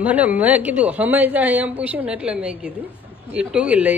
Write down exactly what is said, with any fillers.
મને મેં કીધું હમાઈ જાય એમ પૂછ્યું ને એટલે મેં કીધું એ ટુ વ્હીલ લઈ